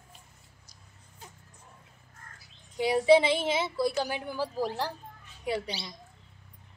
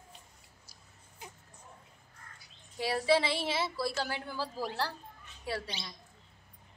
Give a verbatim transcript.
खेलते नहीं हैं, कोई कमेंट में मत बोलना, खेलते हैं।